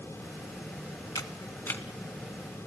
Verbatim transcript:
(no speech)